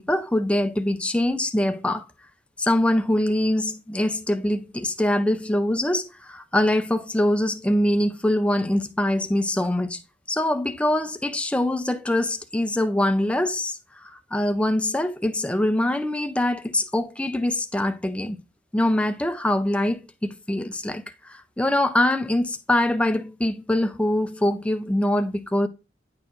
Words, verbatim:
people who dare to be changed their path. Someone who leaves a stability, stable flows, a life of flows, a meaningful one inspires me so much. So because it shows the trust is a one less uh, oneself, it's a remind me that it's okay to be start again, no matter how light it feels like. You know, I'm inspired by the people who forgive not because